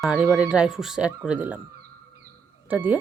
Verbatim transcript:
আর এবারে dry fruits add করে দিলাম, এটা দিয়ে